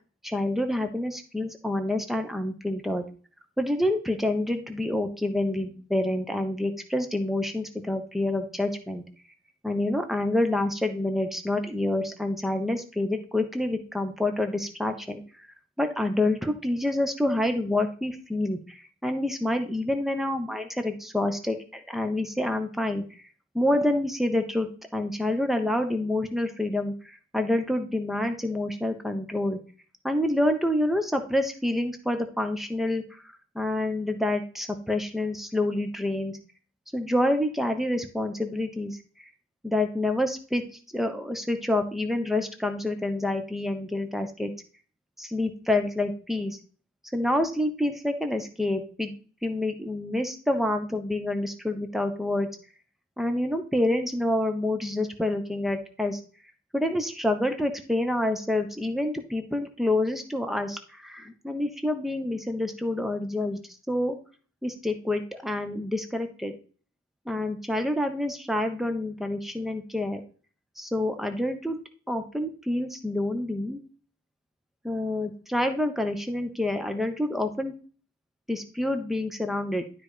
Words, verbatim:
Childhood happiness feels honest and unfiltered. We didn't pretend it to be okay when we weren't, and we expressed emotions without fear of judgment. And you know, anger lasted minutes, not years, and sadness faded quickly with comfort or distraction. But adulthood teaches us to hide what we feel, and we smile even when our minds are exhausted, and we say, I'm fine, more than we say the truth. And childhood allowed emotional freedom, adulthood demands emotional control. And we learn to, you know, suppress feelings for the functional, and that suppression slowly drains. So, joy, we carry responsibilities that never switch uh, switch off. Even rest comes with anxiety and guilt as kids. Sleep felt like peace. So now sleep feels like an escape. We we make, miss the warmth of being understood without words. And you know, parents know our moods just by looking at us. Today we struggle to explain ourselves even to people closest to us, and we fear being misunderstood or judged. So we stay quiet and disconnected. And childhood happiness thrived on connection and care. So adulthood often feels lonely, uh, thrived on connection and care. Adulthood often dispute being surrounded.